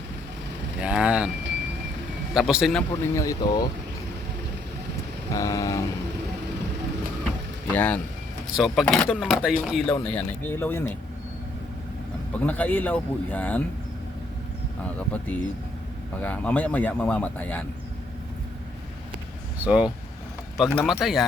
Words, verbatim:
Yan. Tapos tingnan po ninyo ito. Um, yan. So pag ito namatay yung ilaw na yan, eh, ilaw yan eh. Pag nakailaw po yan, mga kapatid, pag mamaya maya mamamatay yan. So pag namatay yan,